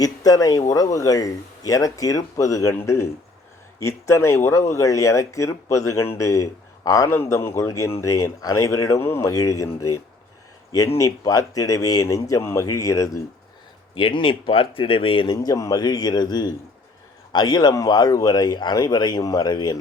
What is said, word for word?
இத்தனை உறவுகள் எனக்கு இருப்பது கண்டு இத்தனை உறவுகள் எனக்கு இருப்பது கண்டு ஆனந்தம் கொள்கின்றேன், அனைவரிடமும் மகிழ்கின்றேன். எண்ணி பார்த்திடவே நெஞ்சம் மகிழ்கிறது, எண்ணி பார்த்திடவே நெஞ்சம் மகிழ்கிறது. அகிலம் வாழ்வரை அனைவரையும் மறவேன்.